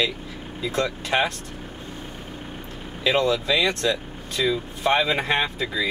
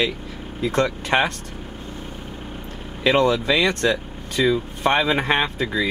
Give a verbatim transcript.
You click test. It'll advance it to five and a half degrees.